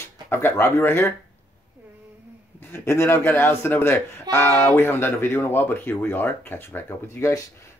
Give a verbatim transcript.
I've got Robbie right here. And then I've got Allison over there. Uh, we haven't done a video in a while, but here we are. Catching back up with you guys.